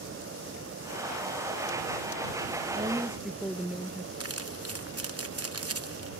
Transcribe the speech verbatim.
Almost before the moon hits.